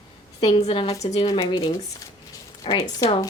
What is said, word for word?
things that I like to do in my readings. All right, so